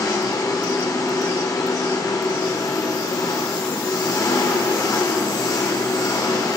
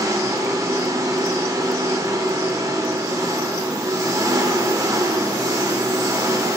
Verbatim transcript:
(no speech)